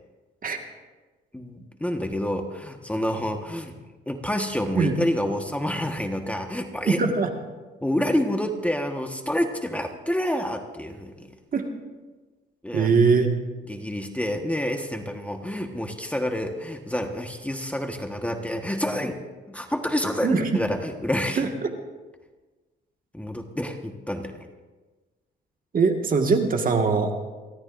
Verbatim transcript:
なんだけど、その、パッションも怒りうん。が収まらないのか、まあ、いや、もう裏に戻って、あの、ストレッチでもやってるよっていうふうに、えええ。激励して、で、S 先輩も、もう引き下がる、ざる、引き下がるしかなくなって、すいません本当にすいませんって言いながら、裏に戻って行ったんだよね。え、その、淳太さんは、